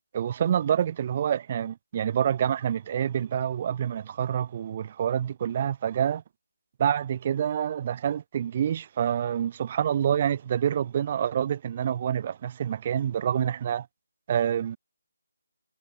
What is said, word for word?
وصلنا لدرجة اللي هو إحنا يعني برّه الجامعة إحنا بنتقابل بقى وقبل ما نتخرّج والحوارات دي كلّها، فجه بعد كده دخلت الجيش، فسبحان الله يعني تدابير ربنا أرادت إن أنا وهو نبقى في نفس المكان، بالرغم إن إحنا آمم